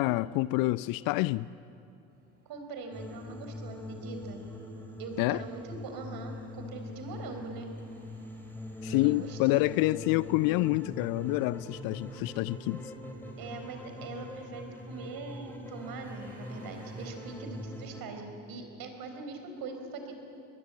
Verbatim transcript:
Ah, comprou sua estágio? Comprei, mas ela não gostou, acredita? Eu vi que era É? muito bom. Aham, comprei de morango, né? Ela não Sim. Quando eu era gostou. criancinha eu comia muito, cara. Eu adorava sua estágio, sua estágio Kids. É, mas ela prefere comer, tomar, né? Na verdade, é líquido que sustagem. E é quase a mesma coisa, só que